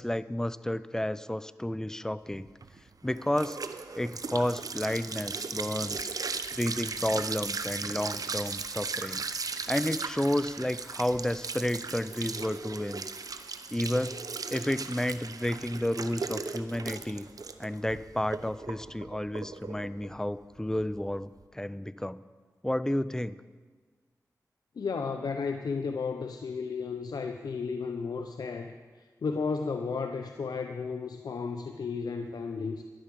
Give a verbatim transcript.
like mustard gas was truly shocking because it caused blindness, burns, breathing problems, and long term suffering. And it shows like how desperate countries were to win, even if it meant breaking the rules of humanity. And that part of history always remind me how cruel war can become. What do you think? Yeah, when I think about the civilians, I feel even more sad because the war destroyed homes, farms, cities, and families.